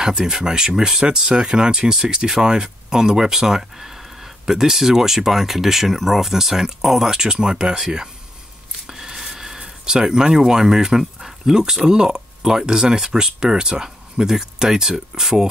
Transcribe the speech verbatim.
have the information. We've said circa nineteen sixty-five on the website, but this is a watch you buy in condition rather than saying, oh, that's just my birth year. So manual wind movement looks a lot like the Zenith Respirator with the date at four